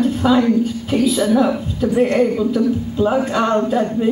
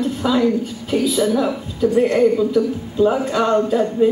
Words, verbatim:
To find peace enough to be able to block out that vision.